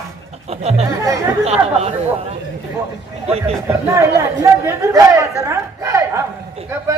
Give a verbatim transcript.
இல்ல இல்ல